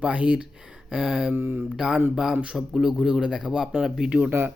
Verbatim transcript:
বাহির ডান বাম সবগুলো ঘুরে ঘুরে দেখাবো। আপনারা ভিডিওটা